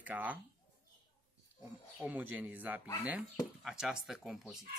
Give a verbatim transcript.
ca omogenizat bine această compoziție.